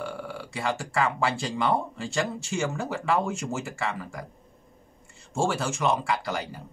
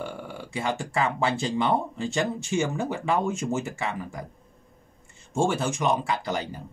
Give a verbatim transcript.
cái hạt thực cam banh trên máu chẳng chiêm nó bị đau chỉ mùi thực cam nè tận phố bị thấu chlong cắt cái này nè